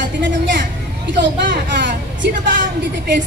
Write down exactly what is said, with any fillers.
Tinanong niya, ikaw ba, uh, sino ba ang didepensa